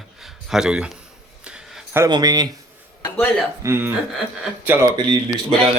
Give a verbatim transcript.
હા જોજો. હાલો મમ્મી બોલો. હમ ચાલો પેલી લિસ્ટ બધા